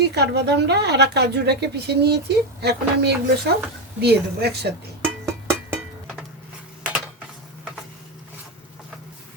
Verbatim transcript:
কাঠবাদামটা আর কাজুটাকে পিষে নিয়েছি, এখন আমি এগুলো সব দিয়ে দেবো একসাথে।